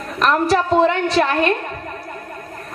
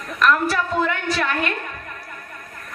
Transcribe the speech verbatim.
आमच्या पोरांची आहे